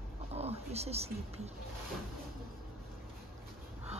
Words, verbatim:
Oh, you're so sleepy.